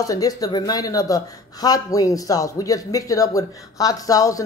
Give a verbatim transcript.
And this is the remaining of the hot wing sauce. We just mixed it up with hot sauce and